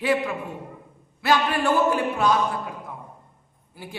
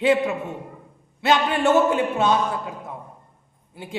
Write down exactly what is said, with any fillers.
हे प्रभु, मैं अपने लोगों के लिए प्रार्थना करता हूँ, इनके